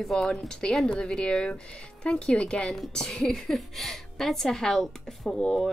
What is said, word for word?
Move on to the end of the video. Thank you again to BetterHelp for